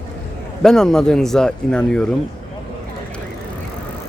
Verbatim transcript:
Ben anladığınıza inanıyorum.